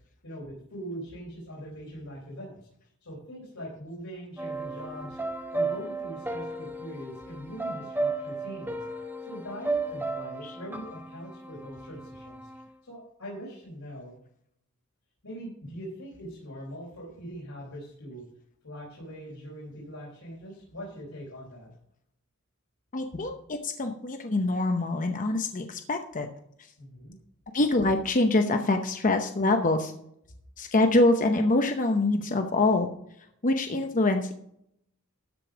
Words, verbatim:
you know, with food, changes, other major life events. So things like moving, changing jobs, or going through stressful periods can really disrupt routines. So diet advice rarely accounts for those transitions. So I wish to know, maybe do you think it's normal for eating habits to fluctuate during big life changes? What's your take on that? I think it's completely normal and honestly expected. Mhm. Big life changes affect stress levels, schedules, and emotional needs of all, which influence